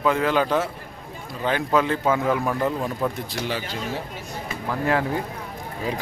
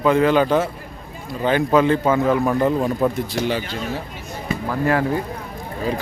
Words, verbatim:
పదివేలు అట. రాయన్పల్లి పాన్గాల్ మండల్ వనపర్తి జిల్లాకు చెందిన మన్యాన్వి. ఎవరికి